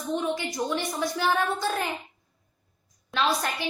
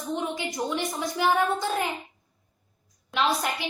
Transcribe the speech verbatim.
मजबूर होके जो उन्हें समझ में आ रहा है वो कर रहे हैं। Now second